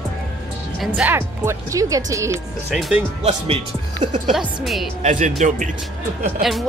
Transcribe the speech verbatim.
And Zach, what do you get to eat? The same thing, less meat. Less meat. As in no meat. And